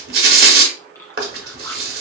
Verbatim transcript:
(no speech)